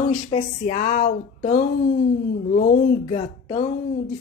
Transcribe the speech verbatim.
tão especial, tão longa, tão